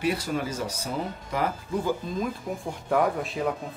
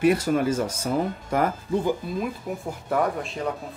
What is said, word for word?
personalização, tá? Luva muito confortável, achei ela confortável.